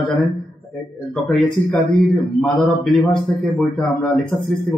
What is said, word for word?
জানেন doctor Yasir Kadir mother of believers থেকে বইটা আমরা লেকচার সিরিজ থেকে